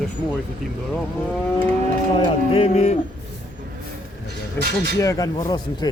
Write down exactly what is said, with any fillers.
është mori fitim do roku, pastaj Ademi, e shumë tjera kanë vorrosur në